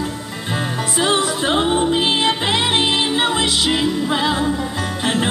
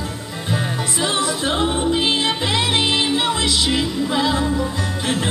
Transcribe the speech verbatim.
So throw me a penny in the wishing well.